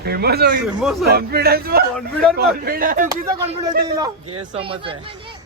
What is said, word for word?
famous famous confidence confidence confidence चुकीचा confidence दिला हे समज आहे